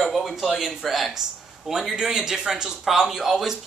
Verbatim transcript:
what we plug in for x. But when you're doing a differentials problem, you always